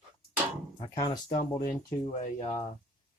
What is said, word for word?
I kind of stumbled into a uh,